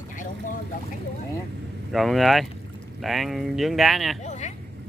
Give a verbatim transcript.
Rồi mọi người ơi, đang dướng đá nha.